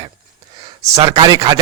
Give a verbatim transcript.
सरकारी खात्या